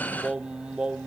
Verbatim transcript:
Boom, boom.